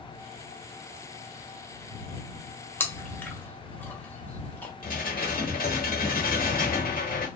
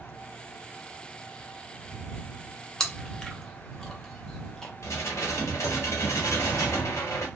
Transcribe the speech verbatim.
(no speech)